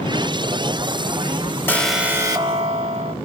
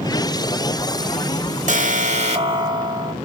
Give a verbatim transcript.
(no speech)